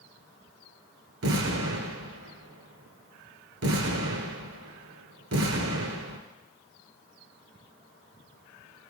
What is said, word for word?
(no speech)